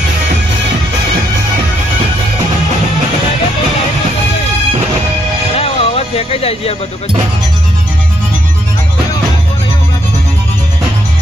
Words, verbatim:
કઈ જાય છે યાર બધું કઈ